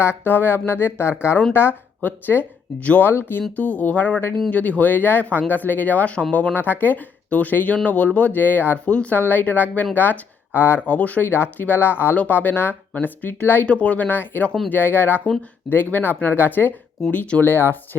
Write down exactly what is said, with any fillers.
রাখতে হবে আপনাদের। তার কারণটা হচ্ছে জল কিন্তু ওভার ওয়াটারিং যদি হয়ে যায় ফাঙ্গাস লেগে যাওয়ার সম্ভাবনা থাকে। তো সেই জন্য বলবো যে আর ফুল সানলাইটে রাখবেন গাছ, আর অবশ্যই রাত্রিবেলা আলো পাবে না, মানে স্ট্রিট লাইটও পড়বে না এরকম জায়গায় রাখুন, দেখবেন আপনার গাছে কুঁড়ি চলে আসছে।